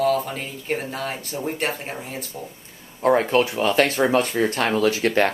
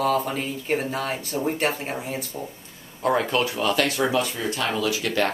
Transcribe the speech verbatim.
off on any given night. So we've definitely got our hands full. All right, Coach. Uh, thanks very much for your time. We'll let you get back.